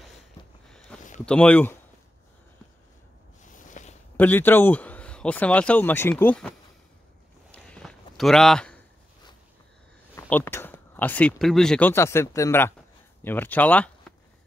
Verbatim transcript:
Tuto moju päť litrovú osemvalcovú mašinku, ktorá od asi približne konca septembra nevrčala.